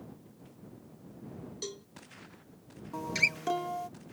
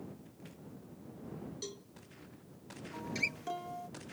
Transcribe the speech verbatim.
(no speech)